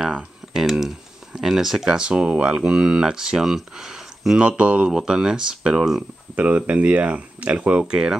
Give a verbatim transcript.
en, en ese caso alguna acción, no todos los botones, pero, pero dependía el juego que era.